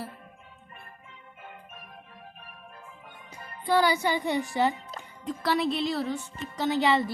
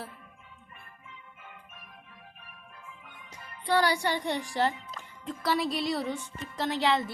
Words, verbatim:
Sonra arkadaşlar dükkana geliyoruz. Dükkana geldik.